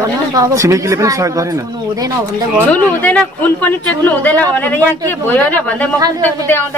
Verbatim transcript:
छिमेकीले पनि सहयोग गरेन हुँदैन भन्दै भन्नु हुँदैन उन पनि टेक्नु हुँदैन भनेर यहाँ के भयो र भन्दै म कुद्दै कुद्दै आउँदा